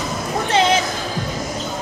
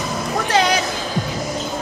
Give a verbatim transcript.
คู่เจน